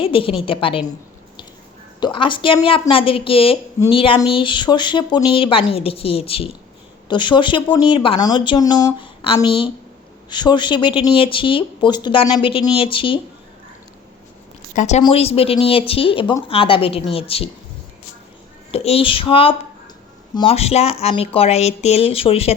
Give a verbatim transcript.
দেখে নিতে পারেন। তো আজকে আমি আপনাদেরকে নিরামিষ সর্ষে পনির বানিয়ে দেখিয়েছি। তো সর্ষে পনির বানানোর জন্য আমি সর্ষে বেটে নিয়েছি, পোস্তদানা বেটে নিয়েছি, কাঁচামরিচ বেটে নিয়েছি এবং আদা বেটে নিয়েছি। তো এই সব মশলা আমি কড়াইয়ে তেল সরিষা